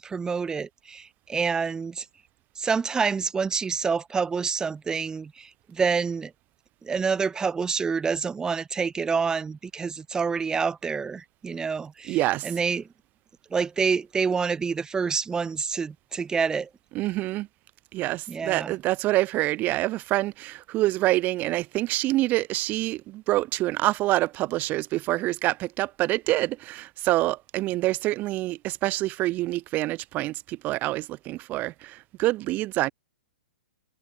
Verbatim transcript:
promote it. And sometimes once you self-publish something, then another publisher doesn't want to take it on because it's already out there, you know? Yes. And they like they they want to be the first ones to to get it. Mm-hmm. Yes, yeah. that, that's what I've heard. Yeah, I have a friend who is writing, and I think she needed, she wrote to an awful lot of publishers before hers got picked up, but it did. So, I mean, there's certainly, especially for unique vantage points, people are always looking for good leads on